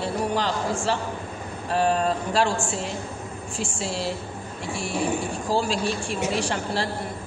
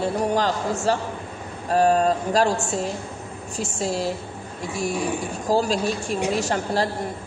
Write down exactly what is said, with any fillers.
n'umwaka uza ngarutse mfise igikombe nk'iki muri championnat